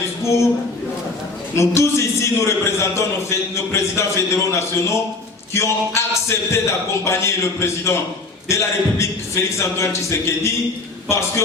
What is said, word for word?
Discours, nous tous ici, nous représentons nos, nos présidents fédéraux nationaux qui ont accepté d'accompagner le président de la République, Félix Antoine Tshisekedi, parce que